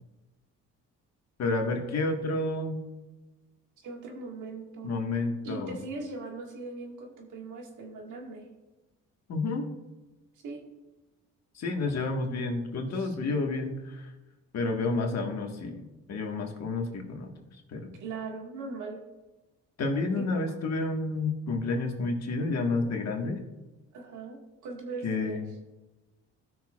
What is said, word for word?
Pero a ver, ¿qué otro ¿Qué otro momento? ¿Y te momento? sigues llevando así de bien con tu primo este, el más grande? Ujú. Sí. Sí, nos llevamos bien. Con todos me llevo bien. Pero veo más a unos y me llevo más con unos que con otros. Pero Claro, normal. también una vez tuve un cumpleaños muy chido, ya más de grande, Ajá. ¿Cuántos años que tenías?